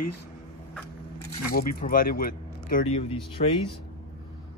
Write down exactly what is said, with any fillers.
You will be provided with thirty of these trays.